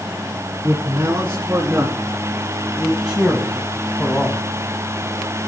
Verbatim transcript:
with malice toward none, with charity for all.